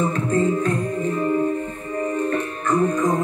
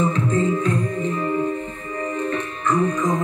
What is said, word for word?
baby, I'm going